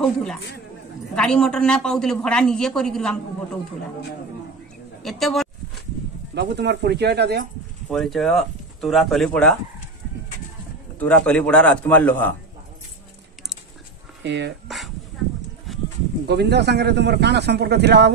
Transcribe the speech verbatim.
होउथुला गाड़ी मोटर ना पाउथले भड़ा निजे करी करी हमको बटौथुला एते बाबू तुम्हार परिचयटा दियो परिचय तुरा तलीपड़ा तुरा तलीपड़ा राजकुमार लोहा ए गोविंद संगे तुमर काना संपर्क थिला बाबू